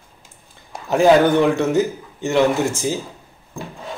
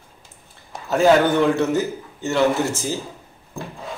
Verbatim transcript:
அதே அறுபது வோல்ட் வந்து இதில் வந்துருச்சு.